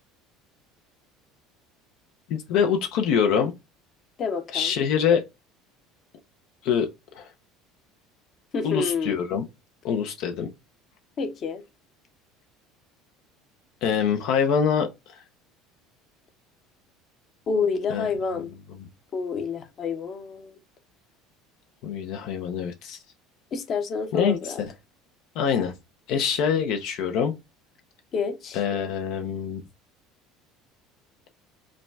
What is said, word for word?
Ve Utku diyorum. De bakalım. Şehire ı, Ulus diyorum. Ulus dedim. Peki. Em, hayvana U ile hayvan. em, U ile hayvan. bu ile hayvan evet. İstersen sona Neyse. bırak. Aynen. Eşyaya geçiyorum. Geç. Em,